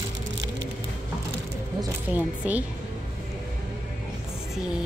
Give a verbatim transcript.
Those are fancy. Let's see.